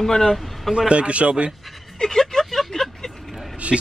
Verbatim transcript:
I'm gonna, I'm gonna. Thank you, Shelby.